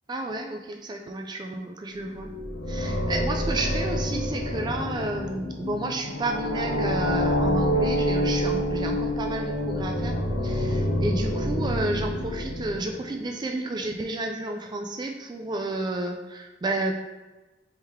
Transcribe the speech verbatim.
Ah ouais, ok, ça faudrait que je, que je le vois. Et moi, ce que je fais aussi, c'est que là, euh, bon, moi, je suis pas bilingue euh, en anglais, j'ai je suis en- j'ai encore pas mal de progrès à faire. Et du coup, euh, j'en profite, euh, je profite des séries que j'ai déjà vues en français pour, euh, ben,